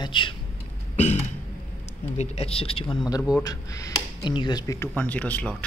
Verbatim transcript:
H with H sixty-one motherboard in U S B two point oh slot.